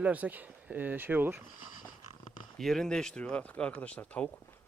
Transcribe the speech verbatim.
Dersek şey olur. Yerini değiştiriyor arkadaşlar tavuk.